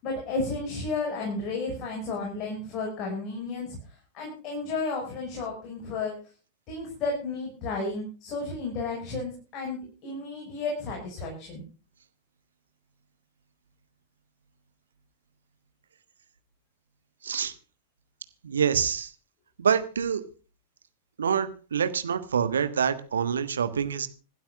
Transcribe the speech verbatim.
but essential and rare finds online for convenience, and enjoy offline shopping for things that need trying, social interactions, and immediate satisfaction. Yes, but uh, not let's not forget that online shopping is